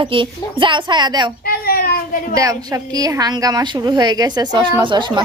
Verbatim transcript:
কি যাও ছায়া দাও দাও সব কি হাঙ্গামা শুরু হয়ে গেছে চশমা চশমা